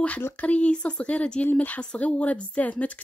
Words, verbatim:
واحد القريصه صغيره ديال الملحه صغيره بزاف، ما